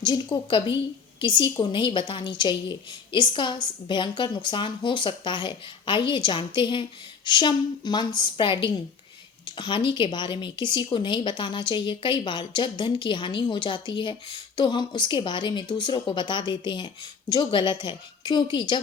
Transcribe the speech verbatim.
जिनको कभी किसी को नहीं बतानी चाहिए। इसका भयंकर नुकसान हो सकता है। आइए जानते हैं शम मन स्प्रेडिंग हानि के बारे में। किसी को नहीं बताना चाहिए। कई बार जब धन की हानि हो जाती है तो हम उसके बारे में दूसरों को बता देते हैं, जो गलत है, क्योंकि जब